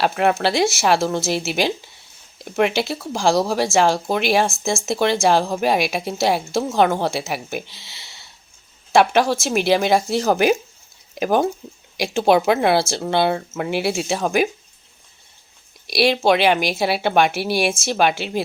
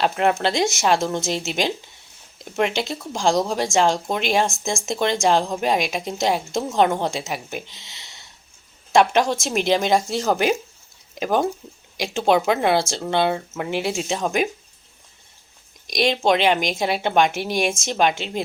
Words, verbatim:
আপনারা আপনাদের স্বাদ অনুযায়ী দিবেন। এরপর এটাকে খুব ভালোভাবে জাল করিয়ে আস্তে আস্তে করে জাল হবে, আর এটা কিন্তু একদম ঘন হতে থাকবে। তাপটা হচ্ছে মিডিয়ামে রাখলেই হবে এবং একটু পরপর নাড়া মানে নেড়ে দিতে হবে। এরপরে আমি এখানে একটা বাটি নিয়েছি, বাটির